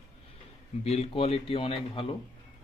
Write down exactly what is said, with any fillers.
Build quality অনেক ভালো।